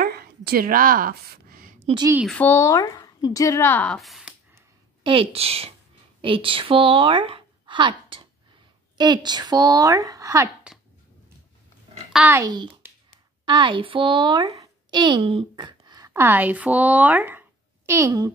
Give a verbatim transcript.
giraffe. G for giraffe. H. H for hut. H for hut. I. I for ink. I for ink.